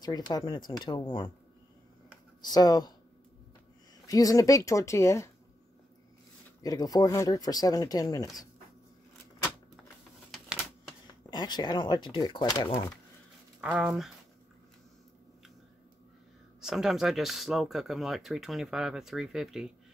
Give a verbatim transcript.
three to five minutes until warm. So, if you're using a big tortilla, you gotta go four hundred for seven to ten minutes. Actually, I don't like to do it quite that long. Um, sometimes I just slow cook them like three twenty-five or three fifty.